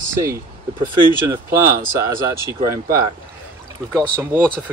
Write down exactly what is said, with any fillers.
See the profusion of plants that has actually grown back. We've got some water for